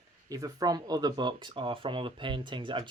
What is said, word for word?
either from other books or from other paintings that I've